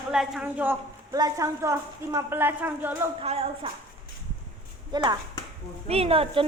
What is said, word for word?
ပလက်ချောင်းကျော်ပလက်ချောင်းကျော်ဒီမှာပလက်ချောင်းကျော်လောက်ထားတဲ့ဥစ္စာဟုတ်လားပြီးတော့